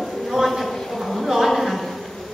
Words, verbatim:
ร้อนกับผมร้อนนะคะ